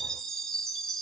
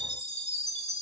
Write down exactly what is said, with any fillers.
(no speech)